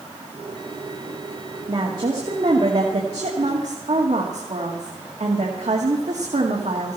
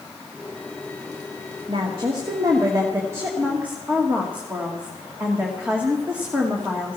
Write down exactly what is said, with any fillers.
Now just remember that the chipmunks are rock squirrels, and their cousins, the spermophiles,